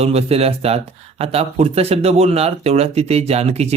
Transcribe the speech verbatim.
बसलेले असतात. आता पुढचा शब्द बोलणार तेवढ्या तिथे जानकीची